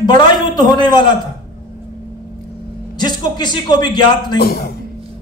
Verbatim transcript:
बड़ा युद्ध होने वाला था जिसको किसी को भी ज्ञात नहीं था।